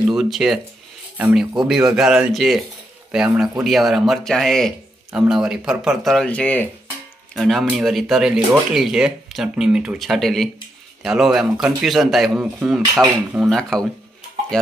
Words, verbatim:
दूध है, हमने कोबी वघारेल है, भाई हमणा कुरियावाळा मरचा है, हमणा वरी फरफर तरेल है अने हमणी वरी तरेली रोटली है, चटनी मीठू छाटेली। हालो हवे आमां कन्फ्यूजन थाय, हूँ खून खाऊँ हूँ ना खाऊँ।